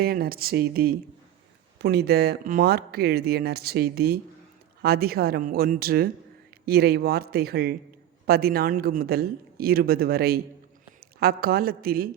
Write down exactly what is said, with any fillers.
நற்செய்தி புனித மார்க் எழுதிய நற்செய்தி அதிகாரம் ஒன்று, இறை வார்த்தைகள் பதினான்கு முதல் இருபது வரை. அக்காலத்தில்